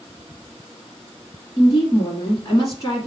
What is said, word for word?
Indeed, Mormon, I must drive